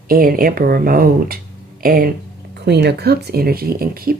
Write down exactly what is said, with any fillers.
in Emperor mode and Queen of Cups energy and keep